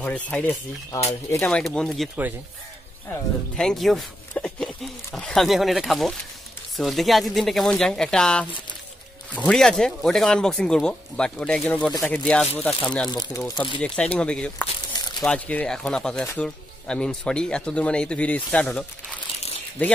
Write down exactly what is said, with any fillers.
ঘরের সাইডে এসেছি আর এটা আমার একটা বন্ধু গিফট করেছে, থ্যাংক ইউ। আমি এখন এটা খাবো। সো দেখি আজকের দিনটা কেমন যায়। একটা ঘড়ি আছে, ওটাকে আনবক্সিং করবো, বাট ওটা একজনের বটে তাকে দিয়ে আসবো, তার সামনে আনবক্সিং করবো, সব কিছু এক্সাইটিং হবে কিছু। তো আজকে এখন আপাতত এত দূর, আই মিন সরি এত দূর মানে এই তো ভিডিও স্টার্ট হলো।